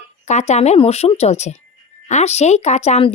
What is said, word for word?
কাঁচা আমের মরশুম চলছে, আর সেই কাঁচা আম